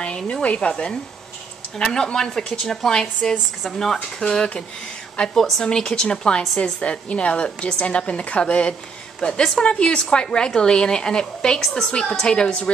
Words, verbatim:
My new wave oven, and I'm not one for kitchen appliances because I'm not a cook, and I've bought so many kitchen appliances that, you know, that just end up in the cupboard. But this one I've used quite regularly, and it, and it bakes the sweet potatoes really